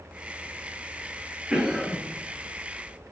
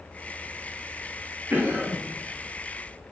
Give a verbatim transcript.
(no speech)